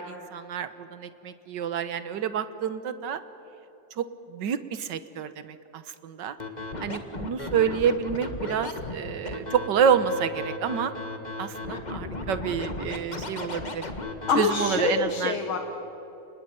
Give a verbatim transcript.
insanlar buradan ekmek yiyorlar. Yani, öyle baktığında da çok büyük bir sektör demek aslında. Hani, bunu söyleyebilmek biraz, eee, çok kolay olmasa gerek ama aslında harika bir, eee, şey olabilir, Ama çözüm olabilir. En şöyle bir azından şey var